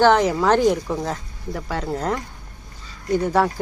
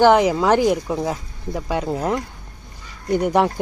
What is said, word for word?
வெங்காயம் மாதிரி இருக்குங்க. இந்த பாருங்கள், இதுதான்